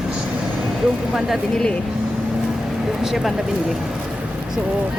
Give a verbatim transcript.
Doon ko banda binili. Doon ko siya banda binili. So,